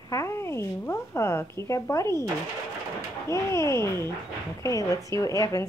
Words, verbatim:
Hi, look, you got Buddy. Yay. Okay, let's see what happens.